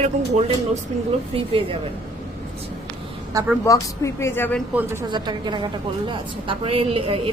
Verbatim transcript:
এরকম golden nose pin গুলো free পেয়ে যাবেন। তারপর বক্স ফ্রি পেয়ে যাবেন পঞ্চাশ হাজার টাকা কেনাকাটা করলে আছে। তারপরে